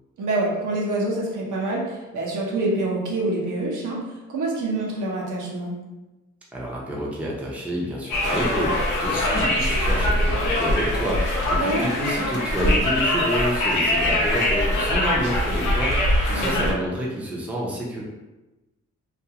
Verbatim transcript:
Bah ouais, pour les oiseaux, ça serait pas mal, bah, surtout les perroquets ou les perruches, hein. Comment est-ce qu'ils montrent leur attachement? Alors un perroquet attaché, bien sûr, très poli, il suffit de faire avec toi. Il a une petite toilette de cheveux, sollicite un peu la tête, sans dormir avec toi. Tout ça, ça va montrer qu'il se sent en sécurité.